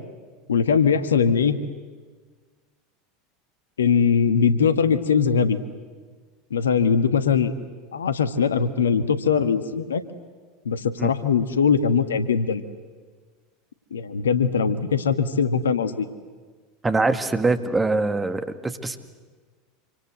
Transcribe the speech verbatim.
واللي كان بيحصل ان ايه؟ ان بيدونا تارجت سيلز غبي، مثلا يدوك مثلا عشر سيلات. انا كنت من التوب سيلرز هناك، بس بصراحه الشغل كان متعب جدا. يعني بجد انت لو كده اشتغلت في السيل هتكون فاهم قصدي. انا عارف السلات، آه بس بس